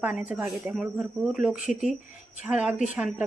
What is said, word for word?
पाण्याचा भाग आहे, त्यामुळे भरपूर लोक शेती छान अगदी छान